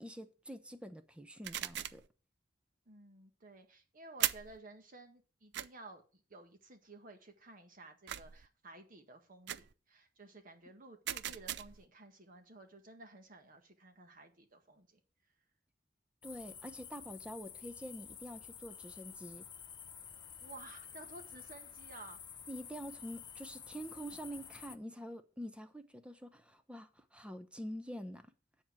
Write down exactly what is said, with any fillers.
一些最基本的培训这样子。嗯，对，因为我觉得人生一定要有一次机会去看一下这个海底的风景，就是感觉陆陆地的风景看习惯之后，就真的很想要去看看海底的风景。对，而且大堡礁我推荐你一定要去坐直升机。哇，要坐直升机啊！你一定要从就是天空上面看，你才会你才会觉得说哇，好惊艳呐、